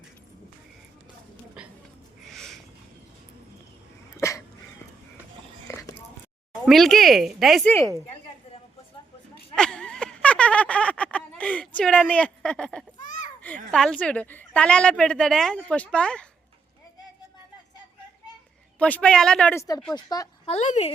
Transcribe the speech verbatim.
Milky daisy చూడండి తల చూడు తల ఎలా పెడతాడే పుష్ప పుష్ప ఎలా నడుస్తాడు పుష్ప అల్లది